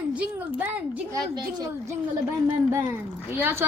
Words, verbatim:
Jingle band, jingle, jingle, jingle, band, band, band.